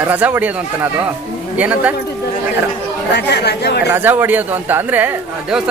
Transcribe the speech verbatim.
ರಜಾ ಹೊಡಿಯೋದು ಅಂತ ಅದು ಏನಂತ ರಜಾ ಹೊಡಿಯೋದು ಅಂತ ಅಂದ್ರೆ ದೇವಸ್ಥಾನ